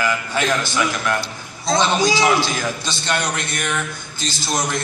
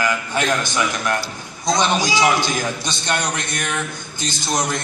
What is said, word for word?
I got a second that. Who haven't we talked to yet? This guy over here, these two over here.